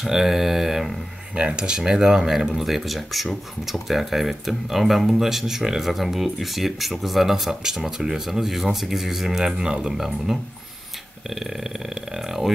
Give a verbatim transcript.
Ee, yani taşımaya devam, yani bunda da yapacak bir şey yok. Bu çok değer kaybettim. Ama ben bunda şimdi şöyle, zaten bu yüz yetmiş dokuzlardan satmıştım hatırlıyorsanız. yüz on sekiz yüz yirmilerden aldım ben bunu. Ee, o